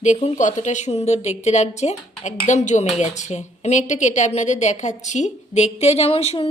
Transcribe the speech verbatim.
দেখুন কতটা সুন্দর দেখতে লাগছে, একদম জমে গেছে। আমি একটা কেটে আপনাদের দেখাচ্ছি, দেখতেও যেমন সুন্দর।